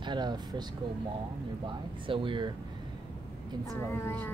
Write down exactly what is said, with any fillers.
at a Frisco mall nearby, so we were in civilization.